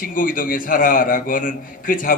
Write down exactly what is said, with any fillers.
신곡이동에 살아라고 하는 그 작품